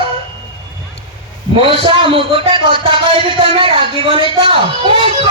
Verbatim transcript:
मोसा मुकुटे कथा कहबी तमे रागिबनी तो।